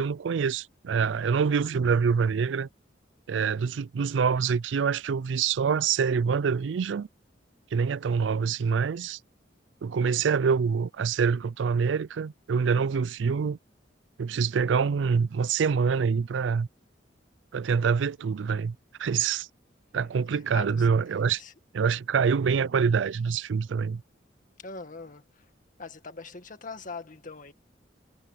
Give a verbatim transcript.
eu não conheço. É, eu não vi o filme da Viúva Negra. É, dos, dos novos aqui, eu acho que eu vi só a série WandaVision, que nem é tão nova assim mais. Eu comecei a ver o, a série do Capitão América, eu ainda não vi o filme. Eu preciso pegar um, uma semana aí para para tentar ver tudo, velho. Mas tá complicado, viu? Eu acho, eu acho que caiu bem a qualidade dos filmes também. Aham, aham. Ah, você tá bastante atrasado então, hein?